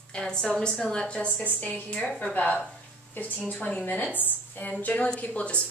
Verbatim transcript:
And so I'm just going to let Jessica stay here for about fifteen to twenty minutes. And generally people just